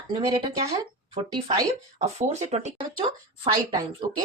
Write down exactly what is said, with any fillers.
Numerator क्या है forty five और फोर से ट्वेंटी बच्चों फाइव टाइम्स, ओके।